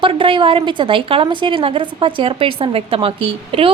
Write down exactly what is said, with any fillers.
Super drive ആരംഭിച്ചതായി കളമശ്ശേരി നഗരസഭാ chairperson വ്യക്തമാക്കി.